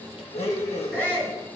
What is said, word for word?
Amen